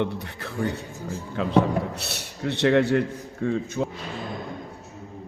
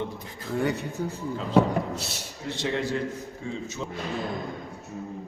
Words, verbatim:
네, 괜찮습니다. 감사합니다. 그래서 제가 이제 그 중앙